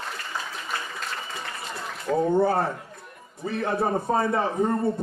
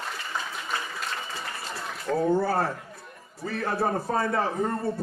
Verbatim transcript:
All right, we are going to find out who will